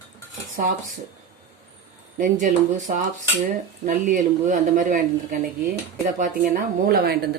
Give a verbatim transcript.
Chops, நெஞ்செலும்பு, chops, நல்லி எலும்பு அந்த மாதிரி வாங்கிட்டு வந்திருக்கேன் இன்னைக்கு. இதை பார்த்தீங்கன்னா மூளை வாங்கிட்டு வந்துருக்கேன்.